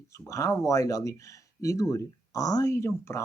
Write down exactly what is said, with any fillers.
സുബ്ഹാനല്ലാഹിൽ അദീം. ഇതൊരു ആയിരം പ്രാ